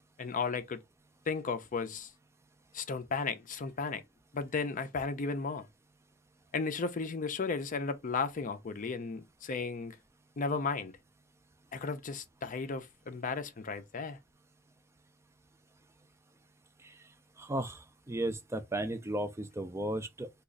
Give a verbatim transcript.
And all I could think of was, just don't panic, just don't panic. But then I panicked even more. And instead of finishing the story, I just ended up laughing awkwardly and saying, never mind. I could have just died of embarrassment right there. Oh, yes, the panic laugh is the worst.